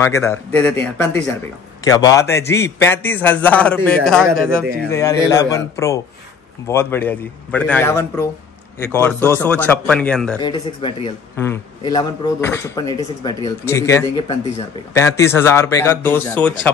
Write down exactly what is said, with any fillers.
धमाकेदार दे देते हैं पैंतीस हजार रुपए का। क्या बात है जी, पैंतीस हजार रुपए का गजब चीज है यार। इलेवन प्रो बहुत बढ़िया जी। बढ़ते हैं इलेवन प्रो एक और दो सौ छप्पन के अंदर छियासी बैटरी इलेवन प्रो दो सौ छप्पन छियासी बैटरी ठीक है, देंगे पैंतीस हजार रुपए का। पैंतीस हजार रुपए का दो सौ छप्पन